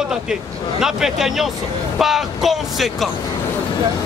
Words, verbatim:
Na pete nyonso. Par conséquent,